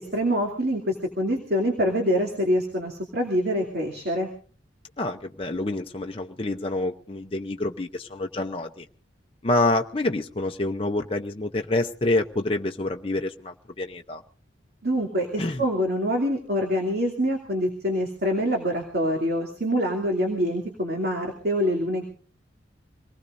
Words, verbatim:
estremofili in queste condizioni per vedere se riescono a sopravvivere e crescere. Ah, che bello, quindi insomma diciamo utilizzano i dei microbi che sono già noti. Ma come capiscono se un nuovo organismo terrestre potrebbe sopravvivere su un altro pianeta? Dunque, espongono nuovi organismi a condizioni estreme in laboratorio, simulando gli ambienti come Marte o le lune